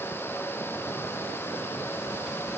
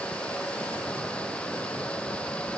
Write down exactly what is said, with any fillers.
(no speech)